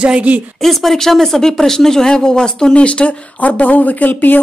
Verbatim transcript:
जाएगी। इस परीक्षा में सभी प्रश्न जो है वो वस्तुनिष्ठ और बहुविकल्पीय